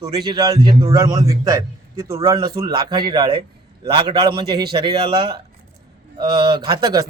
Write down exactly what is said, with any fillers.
तुरीची डाळ जी तूर डाळ म्हणून विकतायत ती तूर डाळ नसून लाखाची डाळ आहे. लाख डाळ म्हणजे ही शरीराला घातक असते.